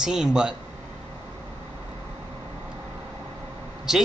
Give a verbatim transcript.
team, but